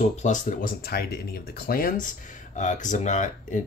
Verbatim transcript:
a plus that it wasn't tied to any of the clans, because uh, I'm not